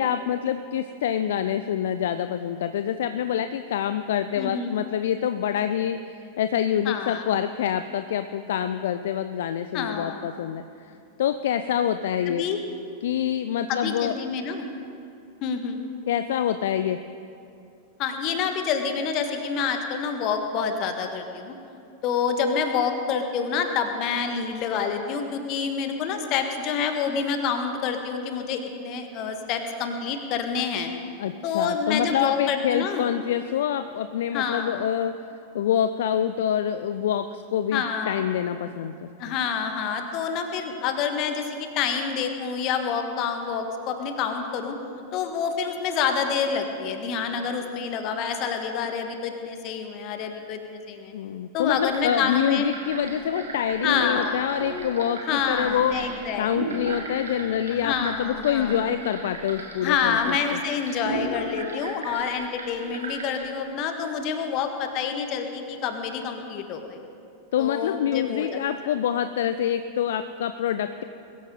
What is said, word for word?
आप मतलब किस टाइम गाने सुनना ज़्यादा पसंद करते हो? जैसे आपने बोला कि काम करते हुँ, वक़्त, हुँ। मतलब ये तो बड़ा ही ऐसा यूनिक सा हाँ, क्वर्क है आपका कि आपको काम करते वक़्त गाने सुनना बहुत हाँ। पसंद है। तो कैसा होता है ये? अभी कि अभी मतलब जल्दी में ना हुँ, हुँ। कैसा होता है ये? हाँ, ये ना अभी जल्दी में ना जैसे कि मैं आजकल ना वॉक बहुत ज़्यादा करती हूँ। तो जब मैं वॉक करती हूँ ना तब मैं लीड लगा लेती हूँ क्योंकि मेरे को ना स्टेप्स जो हैं वो भी मैं काउंट करती हूँ कि मुझे इतने अ, स्टेप्स कंप्लीट करने हैं। अच्छा, तो तो मैं मतलब जब आप वॉक एक करती हूँ हेल्थ ना कॉन्शियस हो, आप अपने मतलब हाँ, अ, वर्कआउट और वॉक्स को भी टाइम हाँ। देना पसंद करते हो। हाँ, हाँ, तो ना फिर अगर मैं जैसे कि टाइम देखूँ या वॉक काउ वॉक्स को अपने काउंट करूँ, तो वो फिर उसमें ज़्यादा देर लगती है। ध्यान अगर उसमें ही लगा हुआ है, ऐसा लगेगा अरे अभी तो इतने से ही हुए हैं, अरे अभी तो इतने से ही हुए हैं। हुँ, तो तो मतलब अगर मैं अ, कानों में म्यूज़िक की वज़ह से वो टायरिंग नहीं होता है हाँ, और एक वर्क की तरह वो हाँ, काउंट नहीं होता है, एग्ज़ैक्टली जनरली आप मतलब हाँ, उसको एन्जॉय हाँ। कर पाते हो उस पूरे हाँ, प्रोसेस मैं को। उसे एन्जॉय कर लेती हूँ और एंटरटेनमेंट भी करती हूँ अपना, तो मुझे वो वॉक पता ही नहीं चलती कि कब मेरी कंप्लीट हो गई। तो मतलब तो मुझे वो हो म्यूज़िक जाता है आपको ज़्यादा। बहुत तरह से, एक तो आपका प्रोडक्टिव